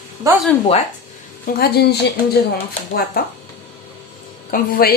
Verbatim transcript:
dans une boîte. Donc غادي نجي نديرهم في بواطه. Comme vous voyez,